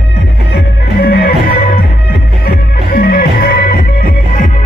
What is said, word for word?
(no speech)